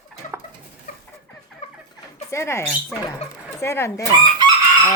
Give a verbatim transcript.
세라예요. 세라. 세라인데